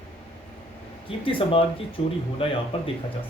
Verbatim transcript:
कीमती सामान की चोरी होना यहाँ पर देखा जा सकता है।